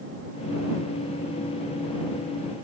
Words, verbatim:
(no speech)